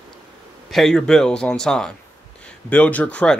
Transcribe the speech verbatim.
Pay your bills on time. Build your credit.